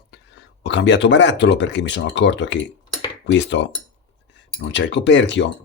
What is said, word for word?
Ho cambiato barattolo perché mi sono accorto che questo non c'è il coperchio.